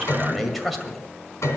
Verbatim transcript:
R N A trust me.